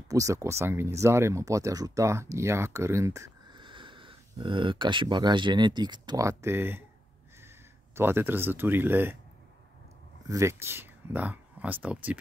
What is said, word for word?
pusă consanguinizare, mă poate ajuta ea cărând ca și bagaj genetic toate, toate trăsăturile vechi. Da? Asta obții